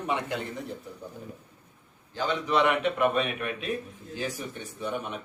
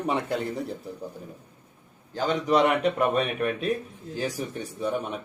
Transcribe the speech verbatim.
మనకు కలిగిందని చెప్తుంది కొత్తగా. ఎవరి ద్వారా అంటే ప్రభు అయినటువంటి యేసుక్రీస్తు ద్వారా మనకు